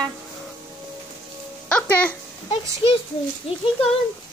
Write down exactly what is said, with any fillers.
Okay. Excuse me, you can go and